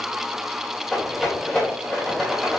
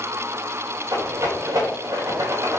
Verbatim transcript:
(no speech)